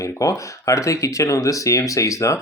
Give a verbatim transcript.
இருக்கும். அடுத்து கிச்சன் வந்து சேம் சைஸ் தான்.